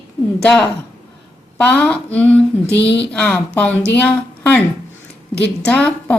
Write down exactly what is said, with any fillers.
ਦਾ ਪਾਉਂਦੀਆਂ ਪਾਉਂਦੀਆਂ ਹਨ। ਗਿੱਧਾ